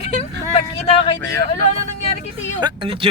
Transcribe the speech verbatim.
Pagkita ko kay Tio, ano, ano nangyari kay Tio?